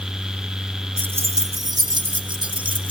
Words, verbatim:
(no speech)